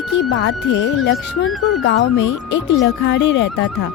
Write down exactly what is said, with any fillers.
की बात है, लक्ष्मणपुर गांव में एक लखाड़ी रहता था।